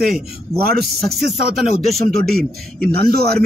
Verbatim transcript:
వాడు సక్సెస్ అవుతున్న ఉద్దేశంతో ఈ నందు ఆర్మీ